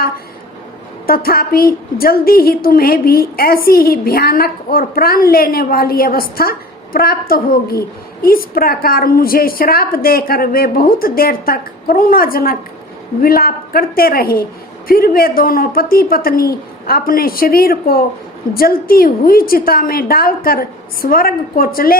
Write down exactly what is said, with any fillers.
तथापि जल्दी ही तुम्हें भी ऐसी ही भयानक और प्राण लेने वाली अवस्था प्राप्त होगी। इस प्रकार मुझे श्राप देकर वे बहुत देर तक करुणाजनक विलाप करते रहे। फिर वे दोनों पति पत्नी अपने शरीर को जलती हुई चिता में डालकर स्वर्ग को चले